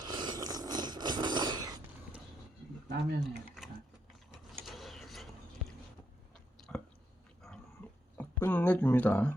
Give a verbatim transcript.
라면 해야겠다. 끝내줍니다.